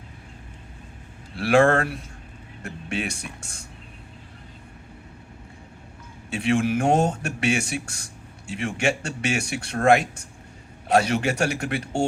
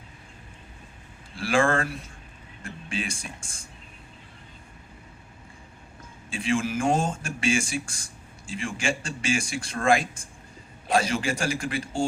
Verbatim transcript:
learn the basics. If you know the basics, if you get the basics right, as you get a little bit older,